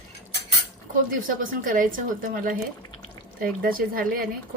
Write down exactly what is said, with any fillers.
खूप दिवसापासून करायचं होतं मला हे, तर एकदाचे झाले आणि